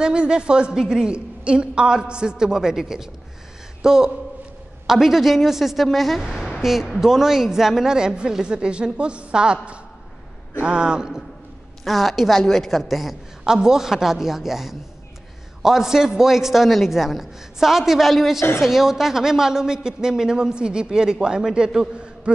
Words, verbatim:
them is their first degree in our system of education. तो अभी जो जे N you system में है कि दोनों एग्जामिनर एम फिल डिसर्टेशन को साथ इवैल्यूएट करते हैं, अब वो हटा दिया गया है और सिर्फ वो एक्सटर्नल एग्जामिनर साथ इवैल्यूएशन से ये होता है, हमें मालूम है कितने minimum C G P A requirement है टू